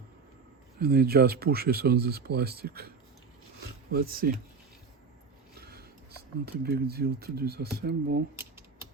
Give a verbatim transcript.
and it just pushes on this plastic. Let's see. It's not a big deal to disassemble.